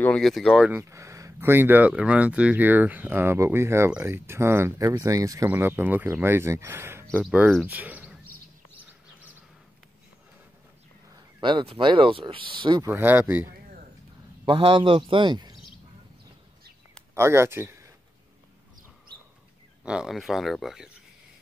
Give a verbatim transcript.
We're going to get the garden cleaned up and run through here, uh, but we have a ton. Everything is coming up and looking amazing. The birds. Man, the tomatoes are super happy. Behind the thing. I got you. All right, let me find our bucket.